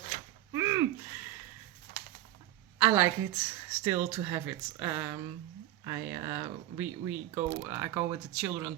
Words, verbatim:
Mm. I like it still to have it. Um, I uh, we we go. I go with the children